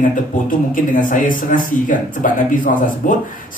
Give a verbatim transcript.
dengan tepung tu mungkin dengan saya serasikan, sebab Nabi sallallahu alaihi wasallam sebut